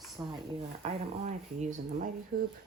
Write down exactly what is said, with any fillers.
Slide your item on if you're using a mighty hoop.